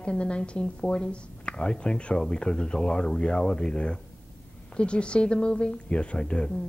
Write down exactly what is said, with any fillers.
in the nineteen forties? I think so, because there's a lot of reality there. Did you see the movie? Yes, I did. Mm.